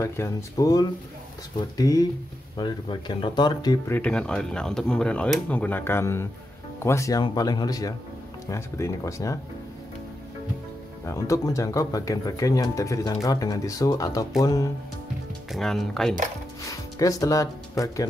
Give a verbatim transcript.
bagian spool, terus body, lalu di bagian rotor diberi dengan oil. Nah, untuk pemberian oil menggunakan kuas yang paling halus ya. Nah, seperti ini kuasnya. Nah, untuk menjangkau bagian-bagian yang tidak bisa dijangkau dengan tisu ataupun dengan kain. Oke, setelah bagian